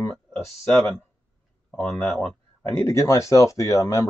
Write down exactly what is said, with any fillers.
a seven on that one. I need to get myself the uh, member